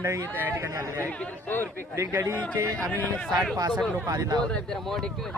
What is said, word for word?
त्या ठिकाणी आलेले आहे. बिग डॅडीचे आम्ही साठ पासष्ट लोक आलेलो आहोत.